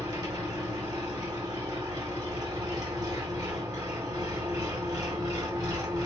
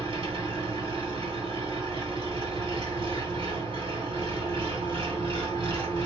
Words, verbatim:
(no speech)